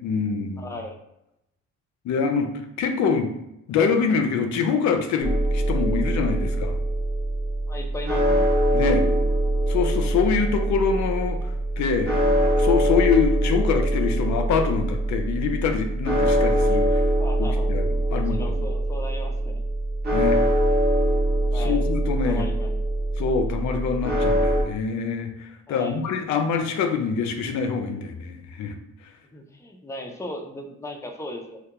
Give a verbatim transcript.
うん。はい。で、あの、結構、大学院なんだけど、地方から来てる人もいるじゃないですか。あ、いっぱいいます。ね、そうすると、そういうところの、で、そう、そういう地方から来てる人のアパートなんかって入り浸りなんかしたりする時ってあるもちろん、ん。そう、そうなりますね。ね。そうすはい。るとね、たまり場に。そう、たまり場になっちゃうんだよね。だからあんまり、はい。あんまり近くに下宿しない方がいいんだよね。ない、そう、ななんかそうですよね。